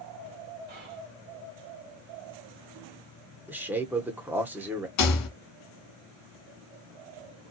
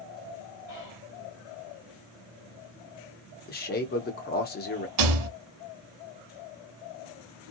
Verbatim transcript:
The shape of the cross is irregular.